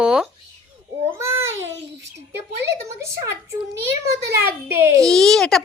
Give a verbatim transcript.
ও ও মা এই লিপস্টিকটা পরলে তোমাকে শাকচুন্নির মতো লাগবে। কি এটা